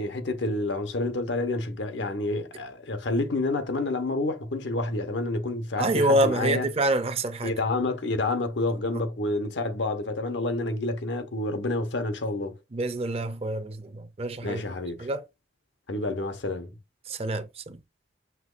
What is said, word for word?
حته العنصريه اللي انت قلت عليها دي انا شجع يعني، خلتني ان انا اتمنى لما اروح ما اكونش لوحدي، اتمنى ان يكون في في حد ايوه، ما هي دي معايا فعلا احسن حاجه. يدعمك يدعمك ويقف جنبك ونساعد بعض. فاتمنى والله ان انا اجي لك هناك وربنا يوفقنا ان شاء الله. باذن الله يا اخويا، باذن الله. ماشي يا ماشي يا حبيبي، حبيبي، حاجه. حبيب قلبي، مع السلامه. سلام سلام.